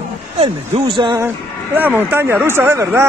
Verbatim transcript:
el Medusa, la montaña rusa de verdad.